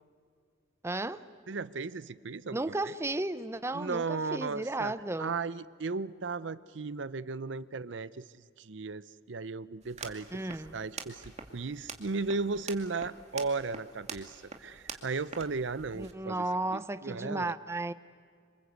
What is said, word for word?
Hã? Você já fez esse quiz alguma Nunca vez? fiz, não, nunca fiz, Nossa, irado. ai, eu tava aqui navegando na internet esses dias e aí eu me deparei com esse Hum. site, com esse quiz e me veio você na hora na cabeça. Aí eu falei, ah, não, vou fazer esse quiz Nossa, com que ela. demais.